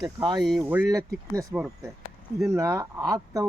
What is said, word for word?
ಮತ್ತು ಕಾಯಿ ಒಳ್ಳೆ ತಿಕ್ನೆಸ್ ಬರುತ್ತೆ. ಇದನ್ನು ಹಾಕ್ತಾ